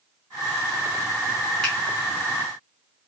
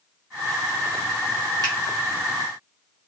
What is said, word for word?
(no speech)